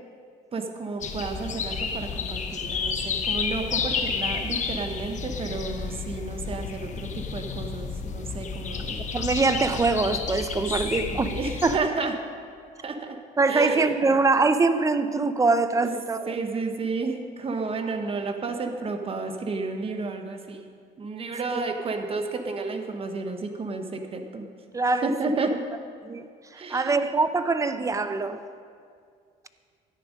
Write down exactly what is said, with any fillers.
pues como puedas hacer algo para compartirla, no sé, como no compartirla literalmente, pero sí, no sé, hacer otro tipo de cosas, no sé, como... mediante juegos puedes compartir. Pues hay siempre, una, hay siempre un truco detrás de todo. Sí, sí, sí, como bueno, no la pasen, pero para escribir un libro o algo así. Un libro de cuentos que tenga la información así como en secreto. Claro, sí. A ver, trato con el diablo.